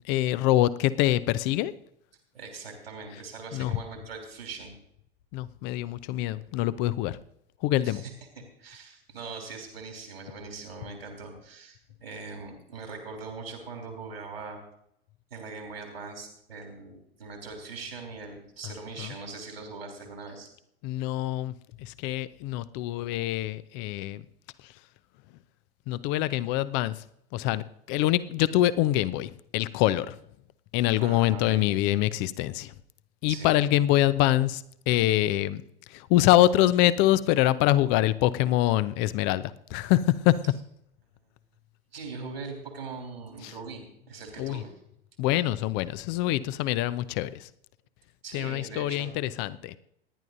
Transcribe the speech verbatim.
eh, robot que te persigue. Exactamente, es algo así no. como el Metroid Fusion. No, me dio mucho miedo, no lo pude jugar. Jugué el demo. No, sí, es buenísimo, es buenísimo, me encantó. Eh, me recordó mucho cuando jugaba en la Game Boy Advance el, el Metroid Fusion y el Zero Mission. No sé si los jugaste alguna vez. No, es que no tuve eh, no tuve la Game Boy Advance. O sea, el único, yo tuve un Game Boy, el Color, en algún momento de mi vida y mi existencia. Y sí. para el Game Boy Advance eh, usaba otros métodos, pero era para jugar el Pokémon Esmeralda. Sí, yo jugué el Pokémon Rubí, es el que Uy, tuve. Bueno, son buenos. Esos jueguitos también eran muy chéveres. Sí, Tienen una historia interesante.